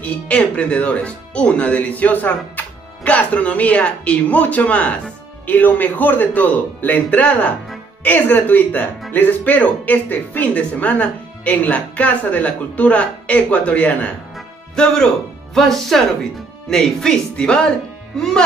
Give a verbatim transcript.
y emprendedores, una deliciosa gastronomía y mucho más. Y lo mejor de todo, la entrada es gratuita. Les espero este fin de semana en la Casa de la Cultura Ecuatoriana. Dobro Vashanovit Nei Festival